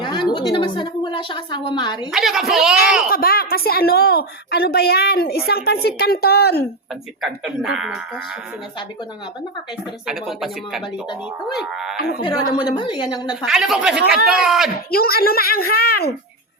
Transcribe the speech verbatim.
Yan, buti naman sana kung wala siyang asawa, Mari. Ano ka po? Ay, ano ka ba? Kasi ano, ano ba yan? Isang pansit canton. Pansit canton na. Sinasabi ko na nga ba, nakaka-stress yung mga ganyang mga balita dito eh. Ano, pero alam mo naman, yan ang nagpapasok. Ano pong pansit canton? Yung ano maanghang.